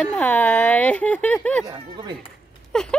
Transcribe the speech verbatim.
Hai.